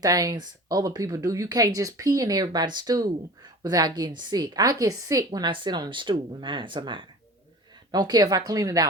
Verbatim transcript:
things other people do. You can't just pee in everybody's stool without getting sick. I get sick when I sit on the stool behind somebody. Don't care if I clean it out